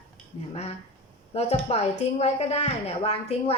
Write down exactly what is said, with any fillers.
เนี่ยมาเราจะปล่อยทิ้งไว้ก็ได้เนี่ยวางทิ้งไว้